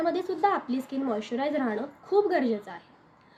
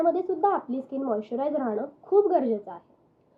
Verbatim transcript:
मध्ये सुद्धा आपली स्किन मॉइश्चराइज राहणं खूप गरजेचं आहे.